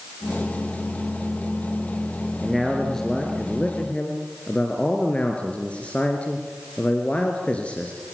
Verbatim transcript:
And now that his luck had lifted him above all the mountains in the society of a wild physicist,